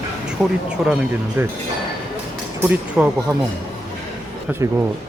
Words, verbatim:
초리초라는 게 있는데 초리초하고 하몽, 사실 이거